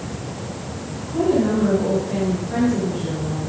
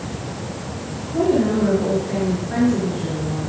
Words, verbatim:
What a number of old family friends of yours are along.